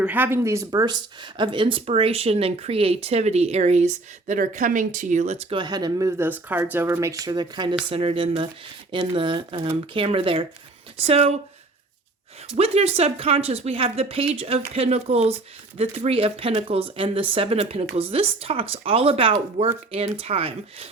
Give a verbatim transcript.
You're having these bursts of inspiration and creativity, Aries, that are coming to you. Let's go ahead and move those cards over. Make sure they're kind of centered in the, in the um, camera there. So with your subconscious, we have the Page of Pentacles, the Three of Pentacles, and the Seven of Pentacles. This talks all about work and time.